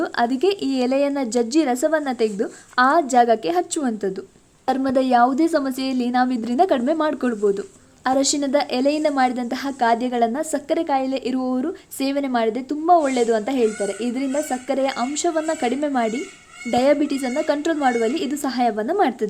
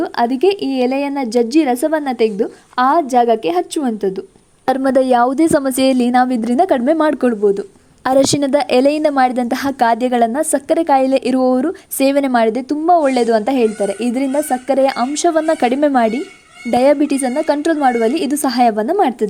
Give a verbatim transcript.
ಅದಕ್ಕೆ ಈ ಎಲೆಯನ್ನು ಜಜ್ಜಿ ರಸವನ್ನು ತೆಗೆದು ಆ ಜಾಗಕ್ಕೆ ಹಚ್ಚುವಂಥದ್ದು. ಚರ್ಮದ ಯಾವುದೇ ಸಮಸ್ಯೆಯಲ್ಲಿ ನಾವು ಇದರಿಂದ ಕಡಿಮೆ ಮಾಡಿಕೊಳ್ಬೋದು. ಅರಶಿನದ ಎಲೆಯಿಂದ ಮಾಡಿದಂತಹ ಖಾದ್ಯಗಳನ್ನು ಸಕ್ಕರೆ ಕಾಯಿಲೆ ಇರುವವರು ಸೇವನೆ ಮಾಡಿದರೆ ತುಂಬ ಒಳ್ಳೆಯದು ಅಂತ ಹೇಳ್ತಾರೆ. ಇದರಿಂದ ಸಕ್ಕರೆಯ ಅಂಶವನ್ನು ಕಡಿಮೆ ಮಾಡಿ ಡಯಾಬಿಟಿಸನ್ನು ಕಂಟ್ರೋಲ್ ಮಾಡುವಲ್ಲಿ ಇದು ಸಹಾಯವನ್ನು ಮಾಡ್ತದೆ.